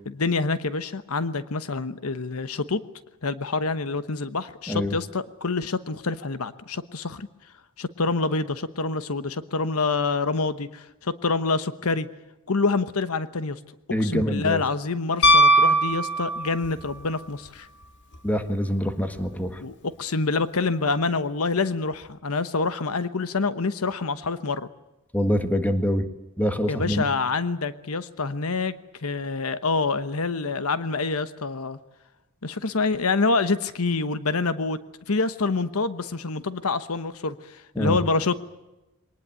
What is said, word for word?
الدنيا هناك يا باشا عندك مثلا الشطوط اللي هي البحار، يعني اللي هو تنزل البحر، الشط يا ايوه. اسطى كل شط مختلف عن اللي بعده، شط صخري، شط رمله بيضاء، شط رمله سوداء، شط رمله رمادي، شط رمله سكري، كل واحد مختلف عن التاني يا اسطى. ايه اقسم الجمال بالله ده؟ العظيم مرسى مطروح دي يا اسطى جنة ربنا في مصر. ده احنا لازم نروح مرسى مطروح. اقسم بالله بتكلم بامانه، والله لازم نروحها، انا لسه بروحها مع اهلي كل سنه، ونفسي اروحها مع اصحابي في مره. والله تبقى جامده قوي. لا خلاص يا احنا باشا ن- عندك يا اسطى هناك اه آه، اللي هي الالعاب المائيه يا اسطى، مش فاكر اسمها ايه، يعني هو جيت سكي والبنانا بوت، في يا اسطى المنطاد، بس مش المنطاد بتاع اسوان والاقصر، اللي هو اه. الباراشوت.